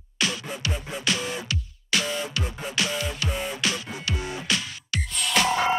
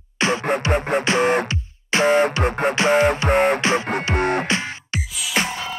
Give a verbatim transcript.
(no speech)